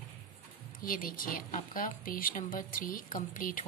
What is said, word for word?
ये देखिए आपका पेज नंबर थ्री कंप्लीट हो